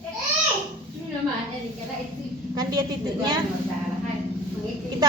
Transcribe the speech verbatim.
Kan dia titiknya kita